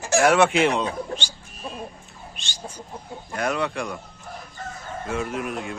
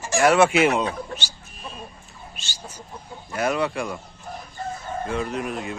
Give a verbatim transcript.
Gel bakayım oğlum. Gel bakalım. Gördüğünüz gibi.